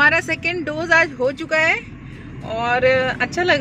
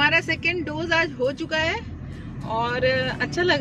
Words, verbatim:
हमारा second dose आज हो चुका है और अच्छा लगा।